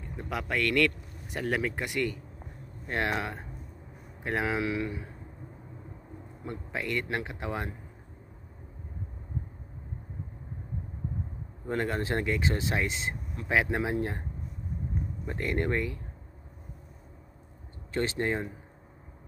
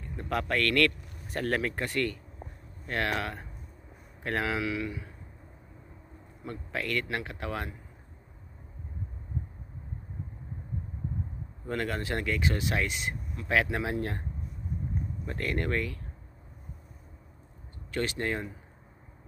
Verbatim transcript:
Napapainit. Kasi lamig kasi. Kaya kailangan magpainit ng katawan. So, nag-ano siya, nag-exercise. Ang payat naman niya. But anyway, choice na yun.